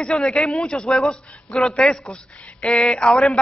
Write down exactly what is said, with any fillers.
de que hay muchos juegos grotescos. Eh, ahora en